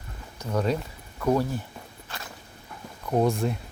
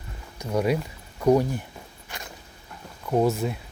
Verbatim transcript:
тварин, коні, кози.